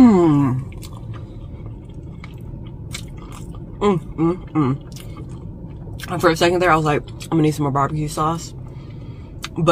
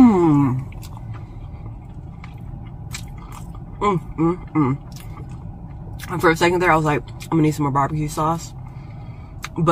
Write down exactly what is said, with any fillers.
Mm. Mm, mm, mm. And for a second there, I was like, I'm gonna need some more barbecue sauce.